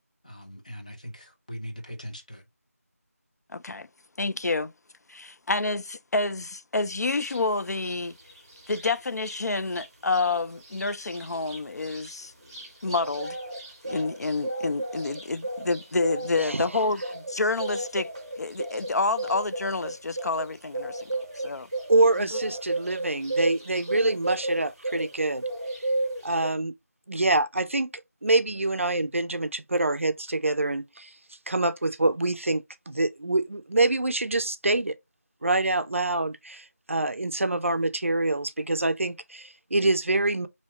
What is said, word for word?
um, and I think we need to pay attention to it. Okay, thank you. And as as as usual, the the definition of nursing home is muddled. In in in, in the, the the the the whole journalistic, all all the journalists just call everything a nursing home. So or assisted living, they they really mush it up pretty good. Um, yeah, I think maybe you and I and Benjamin should put our heads together and come up with what we think that we, maybe we should just state it right out loud uh, in some of our materials, because I think it is very